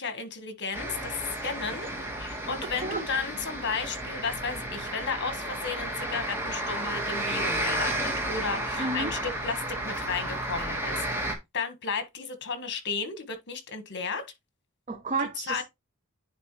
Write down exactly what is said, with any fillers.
ja Intelligenz, das Scannen. Und wenn du dann zum Beispiel, was weiß ich, wenn da aus Versehen ein Zigarettenstummel im Regenwald landet oder ein Stück Plastik mit reingekommen ist, dann bleibt diese Tonne stehen, die wird nicht entleert. Oh Gott. Die Zahl,